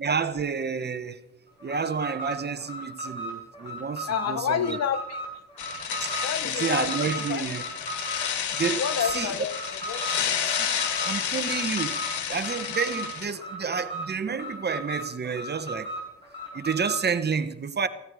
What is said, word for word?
He has a he has one emergency meeting. He wants to go Ah, why did you somewhere. not pick? Why The did you thing not pick annoyed me. that? They The one that see. started the most. I'm telling you. I think then you, there's the, I, the remaining people I met they were just like if they just send link before I